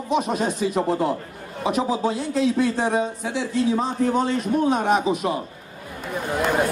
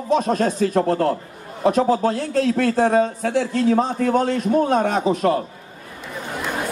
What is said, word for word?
Vasas es cé csapata. A csapatban Jenkei Péterrel, Szederkényi Mátéval és Molnár Rákossal.